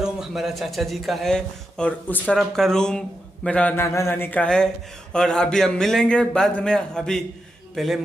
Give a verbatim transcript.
Room हमारा चाचा जी का है और उस तरफ का रूम मेरा नाना नानी का है। और अभी हम मिलेंगे बाद में। अभी पहले